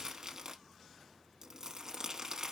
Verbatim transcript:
(no speech)